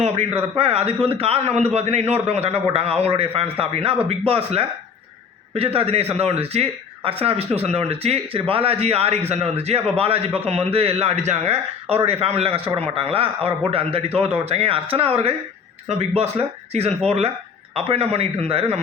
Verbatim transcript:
அப்படின்றதப்ப அதுக்கு வந்து காரணம் வந்து பார்த்தீங்கன்னா இன்னொருத்தவங்க சண்டை போட்டாங்க, அவங்களுடைய ஃபேன்ஸ் தான் அப்படின்னா. அப்போ பிக் பாஸில் விஜித்ரா தினேஷ் சண்டை வந்துச்சு, அர்ச்சனா விஷ்ணு சண்டை வந்துச்சு, சரி பாலாஜி ஆரிக்கு சண்டை வந்துச்சு. அப்போ பாலாஜி பக்கம் வந்து எல்லாம் அடித்தாங்க, அவருடைய ஃபேமிலிலாம் கஷ்டப்பட மாட்டாங்களா, அவரை போட்டு அந்த அடி தோவை துவைச்சாங்க. அர்ச்சனா அவர்கள் பிக் பாஸில் சீசன் ஃபோரில் அப்போ என்ன பண்ணிகிட்டு இருந்தார் நம்ம